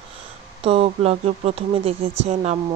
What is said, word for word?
তো ব্লগে প্রথমে দেখেছেন আম্মু